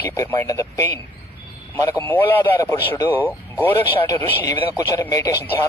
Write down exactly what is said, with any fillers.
Keep your mind on the pain. మనకు మూలాధార పురుషుడు గోరక్ష అంటే ఋషి ఈ విధంగా కూర్చొని మెడిటేషన్ ధ్యానం